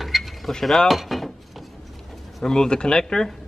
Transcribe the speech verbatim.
Push it out, remove the connector.